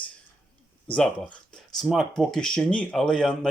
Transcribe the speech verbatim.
Запах. Смак поки що ні, але я